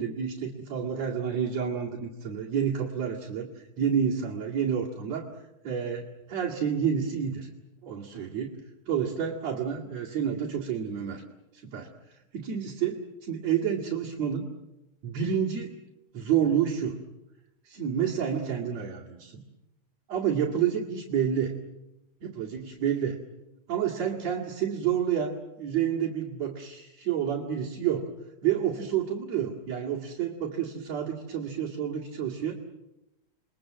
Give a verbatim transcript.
Bir iş teklifi almak her zaman heyecanlandıran insanı, yeni kapılar açılır, yeni insanlar, yeni ortamlar. Eee, her şeyin yenisi iyidir, onu söyleyeyim. Dolayısıyla adına, eee, senin adına çok sevindim Ömer. Süper. ikincisi, şimdi evden çalışmanın birinci zorluğu şu: şimdi mesaini kendin ayarlıyorsun ama yapılacak iş belli. Yapılacak iş belli. Ama sen kendi seni zorlayan, üzerinde bir bakışı olan birisi yok ve ofis ortamı da yok. Yani ofiste bakıyorsun sağdaki çalışıyor, soldaki çalışıyor.